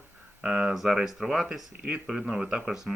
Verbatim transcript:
зареєструватись, і відповідно ви також зможете